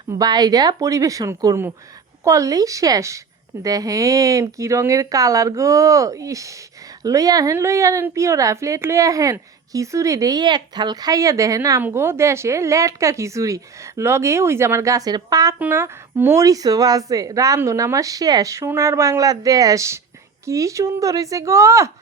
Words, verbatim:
বাইরা পরিবেশন করমু করলেই শেষ। দেখেন কি রঙের কালার গো, ইস লই আহেন লই আহেন পিওরা প্লেট লই আহেন। খিচুড়ি দিয়ে এক থাল খাইয়া দেখেন আমগো দেশে লেটকা খিচুড়ি, লগে ওই যে আমার গাছের পাকনা মরিচও আছে। রান্ধন আমার শেষ। সোনার বাংলাদেশ কি সুন্দর হয়েছে গো।